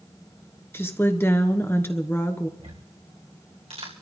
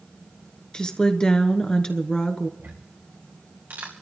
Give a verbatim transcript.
Just slid down onto the rug.